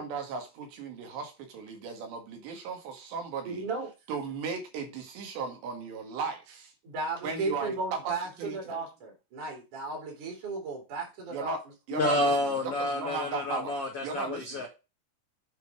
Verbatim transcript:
has put you in the hospital, if there's an obligation for somebody you know, to make a decision on your life, the obligation will go back to the doctor. Night, the obligation will go back to the you're doctor. Not, you're no, not, no, no, no, no, no, no, that's not what he said.